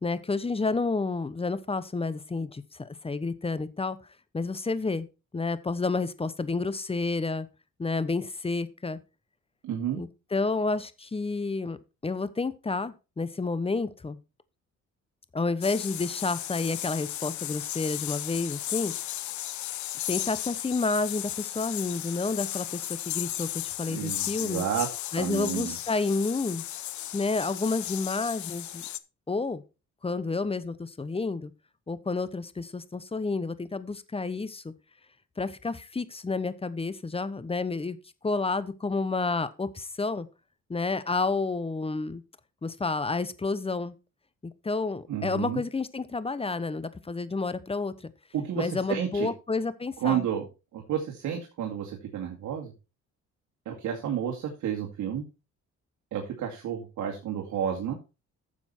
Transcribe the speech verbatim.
Né, que hoje já não já não faço mais, assim, de sa sair gritando e tal, mas você vê, né, posso dar uma resposta bem grosseira, né, bem seca. Uhum. Então eu acho que eu vou tentar, nesse momento, ao invés de deixar sair aquela resposta grosseira de uma vez, assim, tentar ter essa imagem da pessoa rindo, não daquela pessoa que gritou que eu te falei do filme, mas eu vou buscar Exatamente. em mim, né, algumas imagens, ou quando eu mesma estou sorrindo, ou quando outras pessoas estão sorrindo, eu vou tentar buscar isso para ficar fixo na minha cabeça já, né, meio que colado como uma opção, né, ao como se fala? À explosão. Então, é uma coisa Uhum. que a gente tem que trabalhar, né, não dá para fazer de uma hora para outra, O que você mas é uma boa sente coisa a pensar. quando o que você sente quando você fica nervosa, é o que essa moça fez no filme, é o que o cachorro faz quando rosna